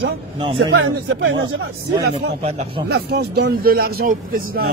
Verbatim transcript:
Non, c'est pas, un, pas une ingérence. Si la, Fran pas la France donne de l'argent au président.